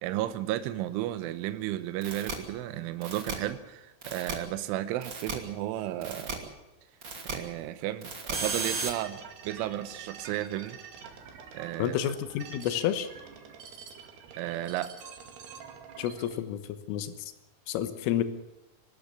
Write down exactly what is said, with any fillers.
يعني هو في بداية الموضوع زي الليمبي واللي بالي بالك وكده، يعني الموضوع كان حلو. آه بس بعد كده حسيت ان هو آه فاهم، فضل يطلع بيطلع بنفس الشخصية، فاهمني. طب انت آه. شفته في فيلم الدشاش؟ آه لا. شفته في في في مسلسل مسلسل- فيلم